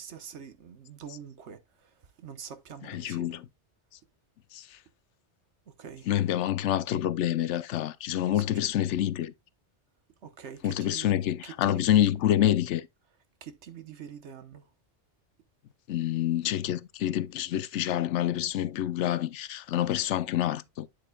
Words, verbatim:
questi esseri dovunque, non sappiamo chi Aiuto. siano. Ok, Noi abbiamo anche un altro problema in realtà, ci sono molte persone ferite, ok, che molte tipi, persone che che hanno tipi, bisogno di cure mediche. che tipi di ferite hanno? Mm, c'è chi ha ferite più superficiali, ma le persone più gravi hanno perso anche un arto.